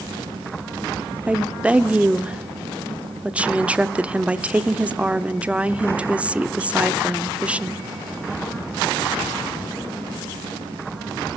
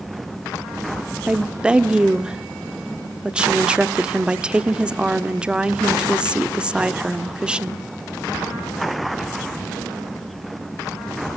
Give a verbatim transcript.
I beg you." But she interrupted him by taking his arm and drawing him to a seat beside her on the cushion.